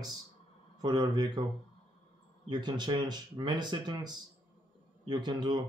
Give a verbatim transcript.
for your vehicle. You can change many settings. You can do